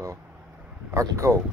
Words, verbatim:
So I can go.